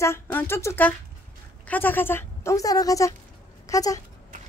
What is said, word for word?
자, 어, 쭉쭉 가. 가자, 가자. 똥 싸러 가자. 가자.